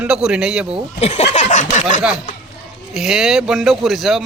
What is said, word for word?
बंडखोरी नाहीये भाऊ बरं का, हे बंडखोरीचं